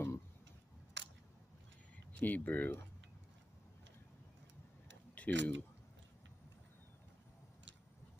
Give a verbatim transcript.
Hebrew to